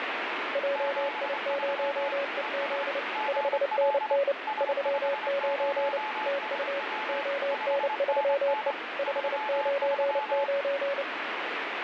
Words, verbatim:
(no speech)